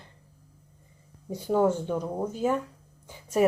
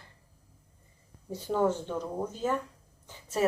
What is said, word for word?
міцного здоров'я. Це